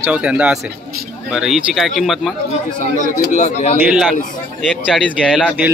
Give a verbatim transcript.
चौथ्यांदा असेल. बरं, हिची काय किंमत मग? दीड लाख दीड लाख एक चाळीस घ्यायला दीड